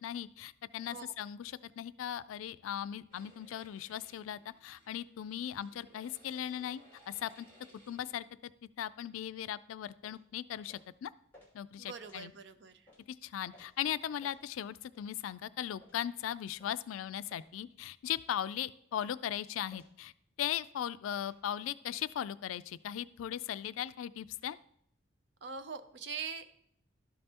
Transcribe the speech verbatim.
नाही का त्यांना असं हो. सांगू शकत नाही का, "अरे, आम्ही आम्ही तुमच्यावर विश्वास ठेवला होता आणि तुम्ही आमच्यावर काहीच केलेलं नाही." असं आपण तिथं कुटुंबासारखं तर तिथं आपण बिहेवियर आपलं वर्तणूक नाही करू शकत ना, नोकरीच्या बरोबर, ठिकाणी. बरोबर. किती छान! आणि आता मला आता शेवटचं तुम्ही सांगा का लोकांचा विश्वास मिळवण्यासाठी जे पावले फॉलो करायचे आहेत, ते फॉल अ, पावले कसे फॉलो करायचे? काही थोडे सल्ले द्याल, काही टिप्स द्याल? अ, हो, म्हणजे